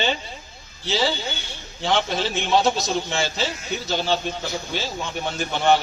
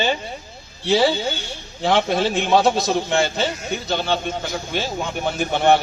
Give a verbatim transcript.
ये यहाँ पहले नीलमाधव के स्वरूप में आए थे, फिर जगन्नाथ प्रकट हुए, वहाँ पे मंदिर बनवा